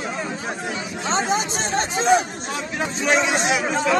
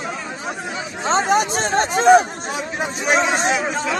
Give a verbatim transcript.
Abi açın açın.